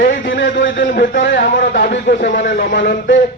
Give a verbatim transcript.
এই দিনে দুই দিন ভিতরে ଆମର ଦାବିକୁ ସେମାନେ ନ ମାନନ୍ତେ